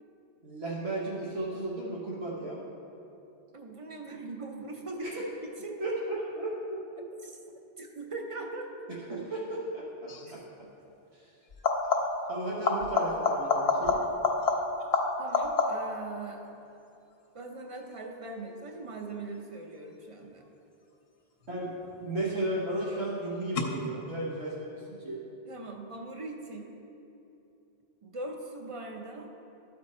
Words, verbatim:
Lahmacun sos olur mu kurban ya? Bu ne böyle olur falan için. Havadan bu tarafa. Tamam. Ee, ben sana tarif vermiyorum. Sadece malzemeleri söylüyorum şu anda. Ben ne söylüyorum? Bana şu an ünlü gibi geliyor. Güzel güzel söylüyorsun ki. Tamam. Hamuru için dört su bardağı